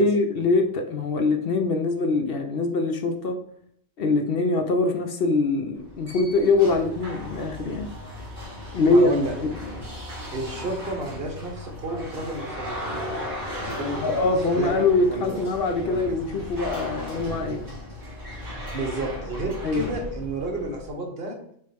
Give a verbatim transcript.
ليه ليه ما هو الاتنين بالنسبة ل... يعني بالنسبة للشرطة الاتنين يعتبروا في نفس ال... المفروض يقبض على الاتنين من الآخر يعني. ليه يعني الشرطة ما عندهاش نفس قوة القدر المسلحة؟ اه فهم قالوا يتحاسبوا معاه بعد كده يشوفوا بقى يعملوا معاه ايه بالظبط. غير كده ان راجل العصابات ده